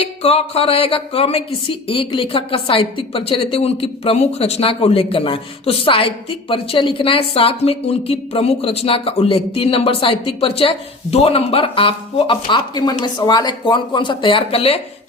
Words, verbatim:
क ख रहेगा। क में किसी एक लेखक का साहित्यिक परिचय देते हुए उनकी प्रमुख रचना का उल्लेख करना है, तो साहित्यिक परिचय लिखना है, साथ में उनकी प्रमुख रचना का उल्लेख। तीन नंबर साहित्यिक परिचय। दो नंबर आपको, अब आपके मन में सवाल है कौन कौन सा तैयार कर ले,